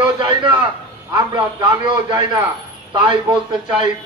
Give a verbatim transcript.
যাই না, আমরা ডানেও যাই না। তাই বলতে চাই